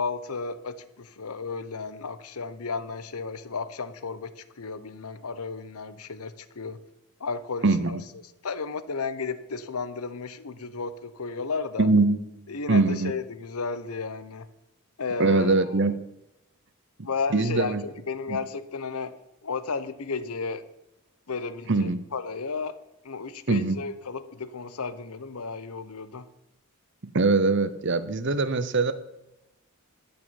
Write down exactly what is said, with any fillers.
Kahvaltı açık büfe, öğlen, akşam bir yandan şey var işte, bir akşam çorba çıkıyor, bilmem ara öğünler bir şeyler çıkıyor. Alkol Hı hı. sınırsız. Tabii muhtemelen gelip de sulandırılmış ucuz vodka koyuyorlar da Hı yine de hı. şeydi, güzeldi yani. Evet Ee, evet ya. Bayağı Biz şey de yani, aynı çünkü benim şekilde. gerçekten hani otelde bir geceye Hı hı. verebileceğim paraya bu üç Hı hı. gece kalıp bir de konser dinliyordum. Bayağı iyi oluyordu. Evet evet. Ya bizde de mesela